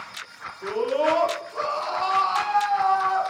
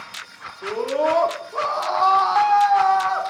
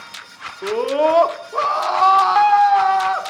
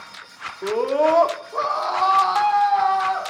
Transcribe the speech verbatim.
Oh!